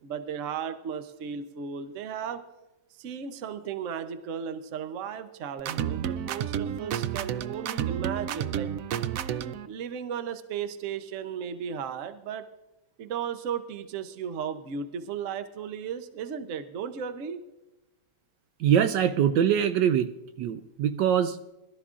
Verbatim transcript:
but their heart must feel full. They have seen something magical and survived challenges, but most of us can only imagine. Like living on a space station may be hard, but it also teaches you how beautiful life truly is, isn't it? Don't you agree? Yes, I totally agree with you because